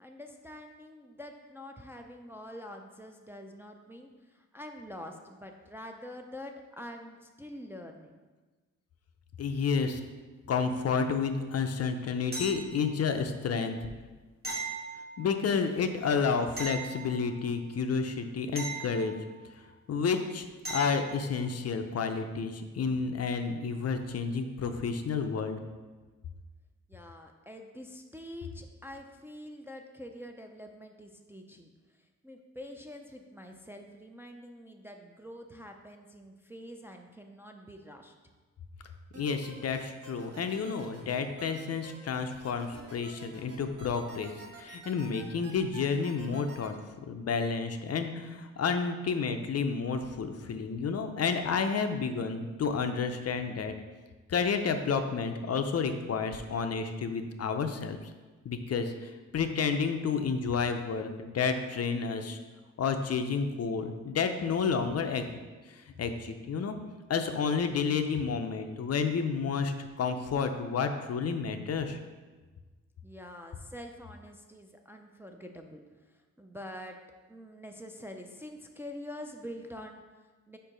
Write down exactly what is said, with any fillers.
understanding that not having all answers does not mean I'm lost, but rather that I'm still learning. Yes, comfort with uncertainty is a strength because it allows flexibility, curiosity, and courage, which are essential qualities in an ever changing professional world. Yeah, at this stage, I feel that career development is teaching me patience with myself, reminding me that growth happens in phase and cannot be rushed. Yes, that's true. And you know, that patience transforms pressure into progress and making the journey more thoughtful, balanced, and ultimately more fulfilling. You know, and I have begun to understand that career development also requires honesty with ourselves because pretending to enjoy work that drains us or chasing goal that no longer exists exit, you know, us only delay the moment when we must comfort what truly matters. Yeah, self honesty is unforgettable but necessary since careers built on